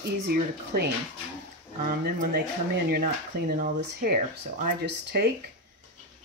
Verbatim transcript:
easier to clean. Um, then when they come in, you're not cleaning all this hair. So I just take